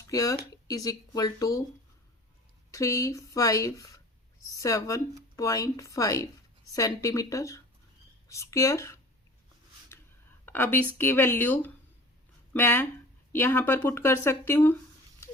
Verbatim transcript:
square is equal to three hundred fifty-seven point five centimetre square. अब इसकी value मैं यहाँ पर पुट कर सकती हूँ।